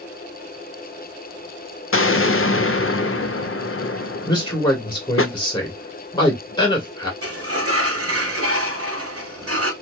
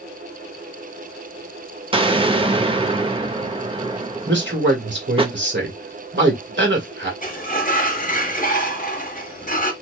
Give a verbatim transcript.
Mister White was going to say, "My benefactor."